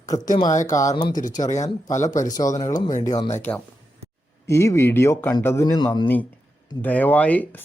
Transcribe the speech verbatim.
കൃത്യമായ കാരണം തിരിച്ചറിയാൻ പല പരിശോധനകളും വേണ്ടി വന്നേക്കാം. ഈ വീഡിയോ കണ്ടതിന് നന്ദി. ദയവായി